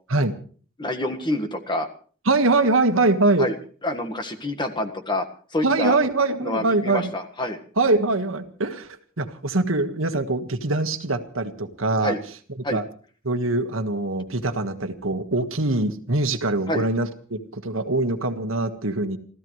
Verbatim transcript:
はい。ライオンキングとか、はいはいはいはいはい。はい、あの昔ピーターパンとか、そういったのは見ました。はい。はいはいはい。いや、おそらく皆さんこう劇団四季だったりとか、はい、なんかそういうあのピーターパンだったりこう大きいミュージカルをご覧になっていることが多いのかもなっていうふうに